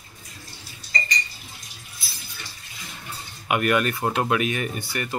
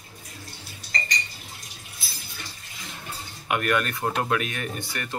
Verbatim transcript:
अब ये वाली फ़ोटो बड़ी है, इससे तो